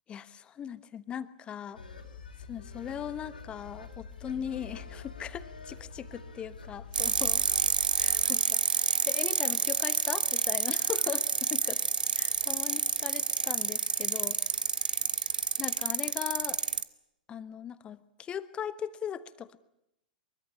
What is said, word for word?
いや、そうなんですよ。なんか、そのそれをなんか夫になんかチクチクっていうか、そう、なんか「え、エニタイム休会した？」みたいな、なんかたまに聞かれてたんですけど、なんかあれが、あの、なんか休会手続きとか